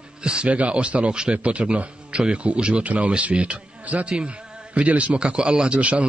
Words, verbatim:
svega ostalog što je potrebno čovjeku u životu na ovome svijetu. Zatim vidjeli smo kako Allah dželešanu